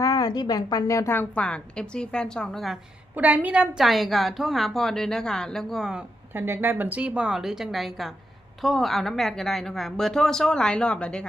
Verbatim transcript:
ค่ะที่แบ่งปันแนวทางฝาก เอฟ ซี แฟนช่องนะคะผู้ใดมีน้ำใจก็โทรหาพ่อด้วยนะคะแล้วก็ท่านอยากได้บัญชีพ่อหรือจังใดก็โทรเอาน้ำแบดก็ได้นะคะเบอร์โทรโซ่หลายรอบแล้วเด้อค่ะ